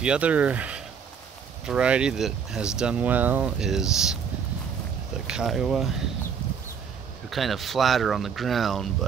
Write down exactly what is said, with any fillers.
The other variety that has done well is the Kiowa. They're kind of flatter on the ground, but